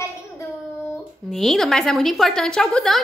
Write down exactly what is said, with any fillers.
É lindo. Lindo, mas é muito importante o algodão.